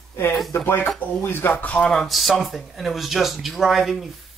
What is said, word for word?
and the bike always got caught on something, and it was just driving me